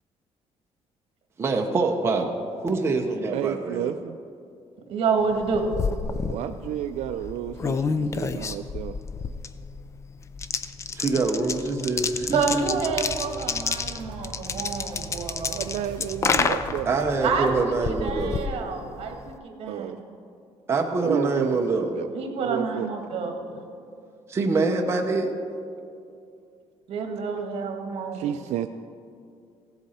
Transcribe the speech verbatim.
Man, fuck Pop. Who said something about Pop? Yo, what to do? Why Drea got a room? Rolling dice. She got a room. She said. So you had I had put her name up there. I took it down. I put her name up there. He put her name up there. She mad about that? That little hell. She sent.